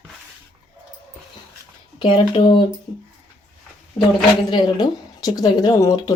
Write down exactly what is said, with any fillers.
carrot ದೊಡ್ಡದಾಗಿದ್ದರೆ ಎರಡು, ಚಿಕ್ಕದಾಗಿದ್ದರೆ ಒಂದು ಮೂರು